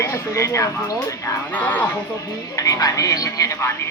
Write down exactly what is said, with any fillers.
Cái số một số đó là hồ sơ phí.